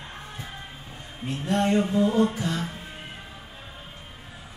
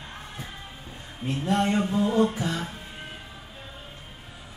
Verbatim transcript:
未来を謳歌